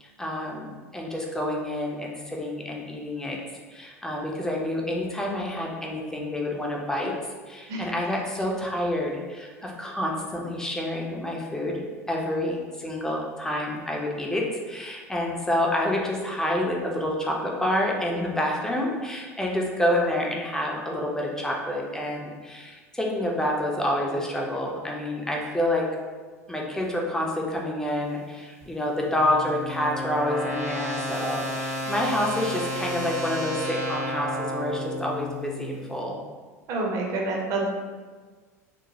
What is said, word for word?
um, and just going in and sitting and eating it, uh, because I knew anytime I had anything, they would want to bite. And I got so tired of constantly sharing my food every single time I would eat it. And so I would just hide like a little chocolate bar in the bathroom and just go in there and have a little bit of chocolate. And taking a bath was always a struggle. I mean, I feel like my kids were constantly coming in, you know, the dogs or the cats were always in there. So my house is just kind of like one of those sitcom houses where it's just always busy and full. Oh my goodness, that's